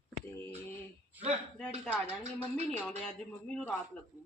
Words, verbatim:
ਤੇ ਡੈਡੀ ਤਾਂ ਆ ਜਾਣਗੇ, ਮੰਮੀ ਨਹੀਂ ਆਉਂਦੇ ਅੱਜ, ਮੰਮੀ ਨੂੰ ਰਾਤ ਲੱਗੂ।